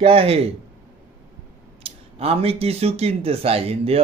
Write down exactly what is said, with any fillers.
क्या है? আমি কিছু কিনতে চাই হিন্দি